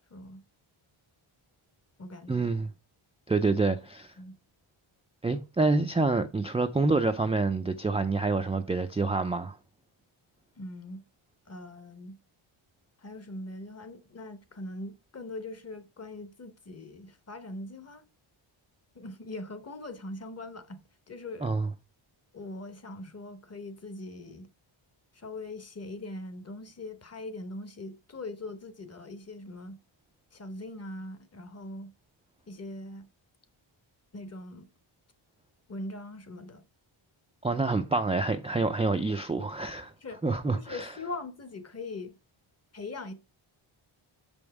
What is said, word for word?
说，我感觉，嗯，对对对。嗯哎，那像你除了工作这方面的计划，你还有什么别的计划吗？嗯呃还有什么别的计划？那可能更多就是关于自己发展的计划，也和工作强相关吧。就是嗯我想说，可以自己稍微写一点东西，拍一点东西，做一做自己的一些什么小 zine 啊，然后一些那种文章什么的。哦，那很棒哎，很很有很有艺术。是，就是希望自己可以培养